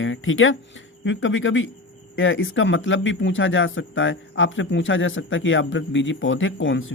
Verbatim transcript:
हैं, ठीक है। क्योंकि कभी कभी इसका मतलब भी पूछा जा सकता है, आपसे पूछा जा सकता है कि आवृतबीजी पौधे कौन से